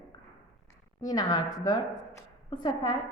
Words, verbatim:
Yine artı dört. Bu sefer